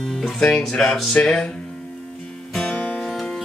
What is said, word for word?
the things that I've said.